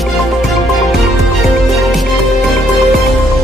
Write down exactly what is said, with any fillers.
(no speech)